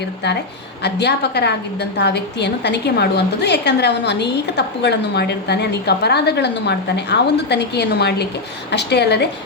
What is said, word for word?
ಇರುತ್ತಾರೆ. ಅಧ್ಯಾಪಕರಾಗಿದ್ದಂತಹ ವ್ಯಕ್ತಿಯನ್ನು ತನಿಖೆ ಮಾಡುವಂಥದ್ದು, ಯಾಕಂದರೆ ಅವನು ಅನೇಕ ತಪ್ಪುಗಳನ್ನು ಮಾಡಿರ್ತಾನೆ, ಅನೇಕ ಅಪರಾಧಗಳನ್ನು ಮಾಡ್ತಾನೆ. ಆ ಒಂದು ತನಿಖೆಯನ್ನು ಮಾಡಲಿಕ್ಕೆ ಅಷ್ಟೇ ಅಲ್ಲದೆ